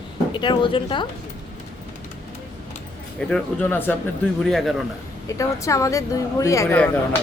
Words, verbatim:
এটার ওজনটা, এটার ওজন আছে আপনার দুই ভরি এগারো না। এটা হচ্ছে আমাদের দুই ভরি এগারো না।